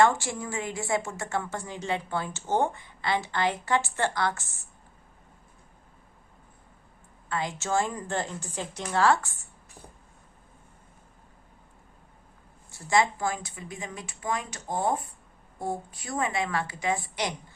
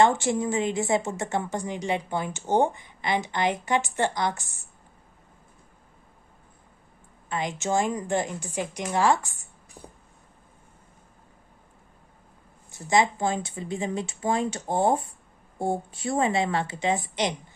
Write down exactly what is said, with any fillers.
Without changing the radius, I put the compass needle at point O and I cut the arcs. I join the intersecting arcs. So that point will be the midpoint of O Q and I mark it as N.